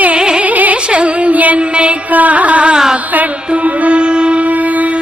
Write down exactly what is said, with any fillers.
என்னை காக்கட்டும்.